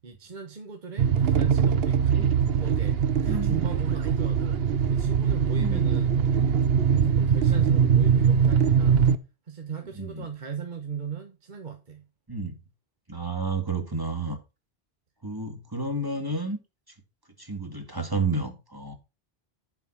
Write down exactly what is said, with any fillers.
이 친한 친구들의 장난치는 우리 어제 다 중마고는 아니더라도 친구들 모이면은 조금 덜 친한 친구들 모이고 이렇게 하니까 사실 대학교 친구도 한 다섯 명 정도는 친한 것 같아. 음. 아, 그렇구나. 그, 그러면은 지- 그 친구들 다섯 명. 어.